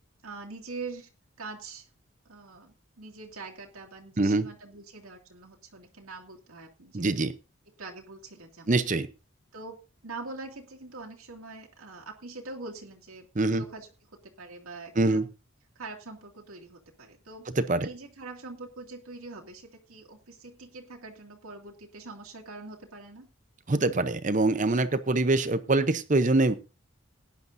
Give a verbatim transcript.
আ নিজের কাজ আ নিজের জায়গাটা বা হু, নিজের হু। সীমাটা বুঝিয়ে দেওয়ার জন্য হচ্ছে অনেককে না বলতে হয়। আপনি জি, যেটা জি। একটু আগে বলছিলেন যেমন। নিশ্চয়ই। তো না বলার ক্ষেত্রে কিন্তু অনেক সময় আ আপনি সেটাও বলছিলেন যে হু, হু। ধোঁকাঝোঁকি হতে পারে বা হু, একটা হু। খারাপ সম্পর্ক তৈরি হতে পারে। তো হতে পারে। এই যে খারাপ সম্পর্ক যে তৈরি হবে সেটা কি অফিসে টিকে থাকার জন্য পরবর্তীতে সমস্যার কারণ হতে পারে না? হতে পারে এবং এমন একটা পরিবেশ অ পলিটিক্স তো এইজন্যই